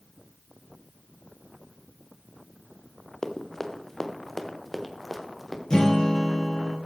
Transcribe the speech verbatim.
(no speech)